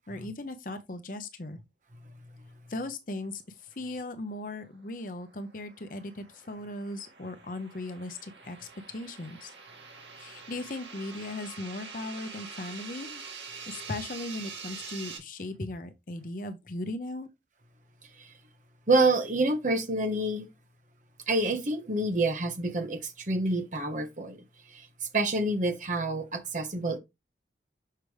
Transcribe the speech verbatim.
or even a thoughtful gesture. Those things feel more real compared to edited photos or unrealistic expectations. Do you think media has more power than family, especially when it comes to shaping our idea of beauty now? Well, you know, personally, I, I think media has become extremely powerful, especially with how accessible